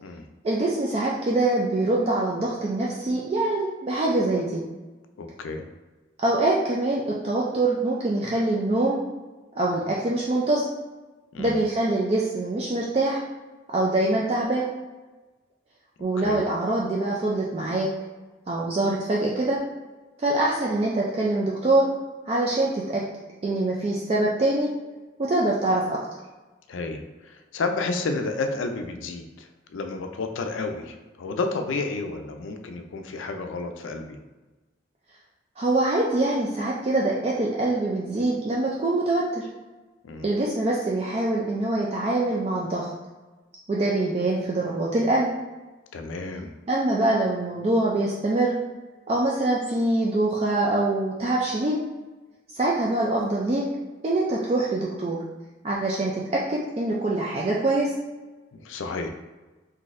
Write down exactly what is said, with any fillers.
إمم. الجسم ساعات كده بيرد على الضغط النفسي يعني بحاجة زي دي. أوكي. أوقات كمان التوتر ممكن يخلي النوم أو الأكل مش منتظم، ده إمم. بيخلي الجسم مش مرتاح أو دايما تعبان. ولو أوكي. الأعراض دي بقى فضلت معاك أو ظهرت فجأة كده، فالأحسن إن أنت تكلم دكتور علشان تتأكد إن مفيش سبب تاني وتقدر تعرف أكتر. هايل. ساعات باحس إن دقات قلبي بتزيد لمّا باتوتر أوي، هو ده طبيعي والّا ممكن يكون في حاجة غلط في قلبي؟ هو عادي يعني ساعات كده دقات القلب بتزيد لما تكون متوتر، إمم. الجسم بس بيحاول إن هو يتعامل مع الضغط، وده بيبان في ضربات القلب. تمام. أما بقى لو الموضوع بيستمر أو مثلا في دوخة أو تعب شديد، ساعتها بقى الأفضل ليك إن أنت تروح لدكتور علشان تتأكد إن كل حاجة كويسة. صحيح.